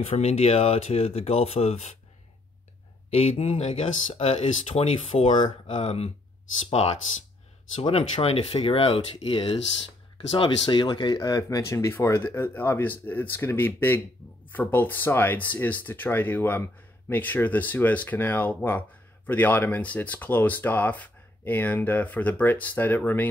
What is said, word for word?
from India to the Gulf of Aden, I guess, uh, is twenty-four um, spots. So what I'm trying to figure out is, because obviously, like I, I've mentioned before, the, uh, obvious it's going to be big for both sides, is to try to um, make sure the Suez Canal, well, for the Ottomans, it's closed off, and uh, for the Brits, that it remains